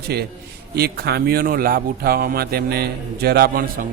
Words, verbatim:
છે એ ખામીઓનો લાભ ઉઠાવવામાં તેમને જરા પણ